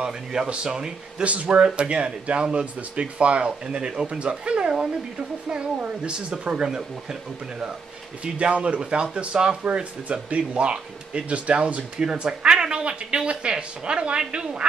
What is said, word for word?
um, and you have a Sony, this is where, again, it downloads this big file, and then it opens up, hello, I'm a beautiful flower. This is the program that will kind of open it up. If you download it without this software, it's, it's a big lock. It just downloads a computer, and it's like, I don't know what to do with this. What do I do?